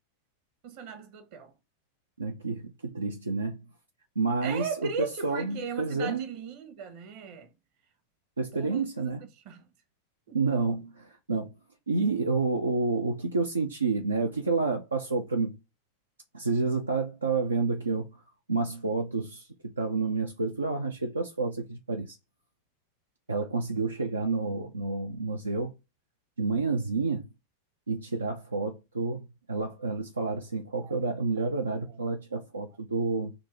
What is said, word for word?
funcionários do hotel. É, que, que triste, né? Mas É o triste pessoal, porque é uma pois é, cidade linda, né? a Ou não experiência, precisa ser né? chato. Não, não. E o, o, o que que eu senti, né? O que que ela passou para mim? Esses dias eu tava, tava vendo aqui ó, umas fotos que estavam nas minhas coisas. Falei, ó, achei tuas fotos aqui de Paris. Ela conseguiu chegar no, no museu de manhãzinha e tirar foto. Ela, eles falaram assim, qual que é o, hora- o melhor horário para ela tirar foto do,